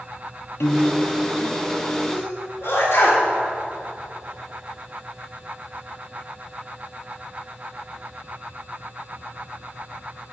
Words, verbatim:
(no speech)